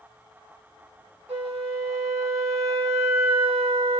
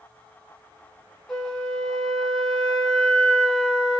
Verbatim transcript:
(no speech)